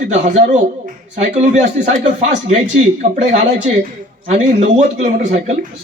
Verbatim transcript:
तिथं हजारो सायकल उभी असते, सायकल फास्ट घ्यायची, कपडे घालायचे आणि नव्वद किलोमीटर सायकल